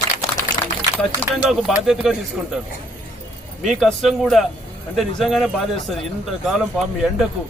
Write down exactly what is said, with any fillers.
ఖచ్చితంగా ఒక బాధ్యతగా తీసుకుంటారు. మీ కష్టం కూడా అంటే నిజంగానే బాధేస్తుంది. ఇంతకాలం పాపం ఎండకు